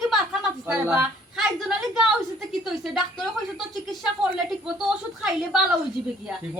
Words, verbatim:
তুই মাথা মাতিস না বা খাইজনালে গাও হইছে কি তো হইছে ডাক্তারে কইছে তো চিকিৎসা করলে ঠিকমতো ওষুধ খাইলে ভালো হই যাবে গিয়া